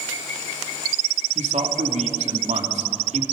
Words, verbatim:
He sought for weeks and months. He